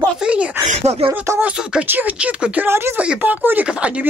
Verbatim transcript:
спасения на того, сука, чистку терроризма и покойников, а не